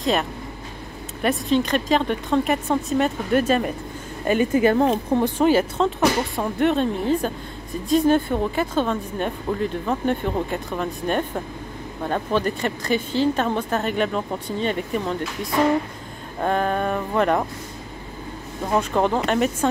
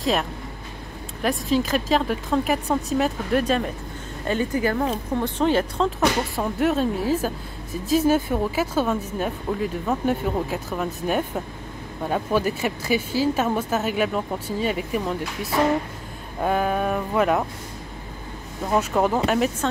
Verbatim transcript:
Pierre. Là, c'est une crêpière de trente-quatre centimètres de diamètre. Elle est également en promotion. Il y a trente-trois pour cent de remise. C'est dix-neuf euros quatre-vingt-dix-neuf au lieu de vingt-neuf euros quatre-vingt-dix-neuf. Voilà, pour des crêpes très fines. Thermostat réglable en continu avec témoin de cuisson. Euh, voilà. Range cordon un mètre cinquante.